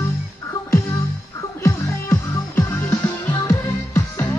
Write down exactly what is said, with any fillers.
(no speech)